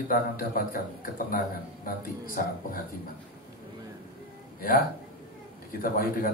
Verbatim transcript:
kita mendapatkan ketenangan nanti saat penghakiman. Ya, kita bagi dengan